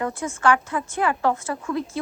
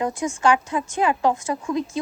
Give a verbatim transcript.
একটা হচ্ছে স্কার্ট থাকছে আর টপসটা খুবই কিউট।